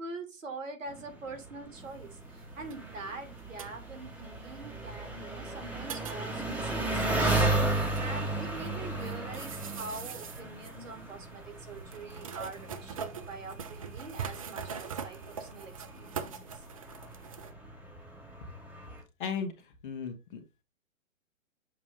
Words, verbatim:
People saw it as a personal choice, and that gap in thinking can, you know, sometimes cause misunderstanding. And it made me realize how opinions on cosmetic surgery are shaped by upbringing as much as by personal experiences. And mm,